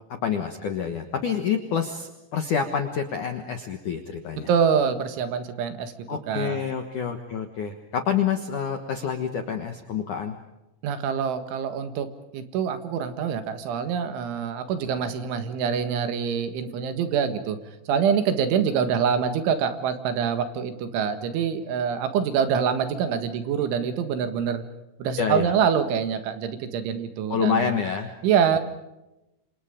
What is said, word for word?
Apa nih, Mas, kerjanya? Tapi ini plus persiapan CPNS gitu ya ceritanya? Betul, persiapan CPNS gitu, Oke Kak. oke oke oke. Kapan nih, Mas, eee, tes lagi CPNS pembukaan? Nah, kalau kalau untuk itu aku kurang tahu ya, Kak, soalnya, eee, aku juga masih masih nyari-nyari infonya juga gitu. Soalnya ini kejadian juga udah lama juga, Kak, pa pada waktu itu, Kak. Jadi, eee, aku juga udah lama juga nggak jadi guru dan itu bener-bener udah Iya setahun yang iya. lalu kayaknya, Kak, jadi kejadian itu Oh, dan lumayan ya? iya.